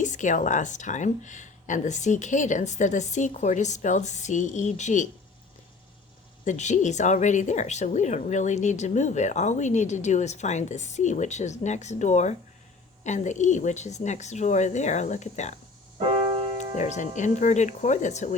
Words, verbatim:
scale last time, and the C cadence, that the C chord is spelled C E G. The G is already there, so we don't really need to move it. All we need to do is find the C, which is next door, and the E, which is next door there. Look at that. There's an inverted chord. That's what we